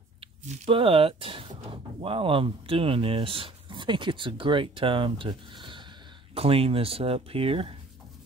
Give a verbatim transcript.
But while I'm doing this, I think it's a great time to clean this up here.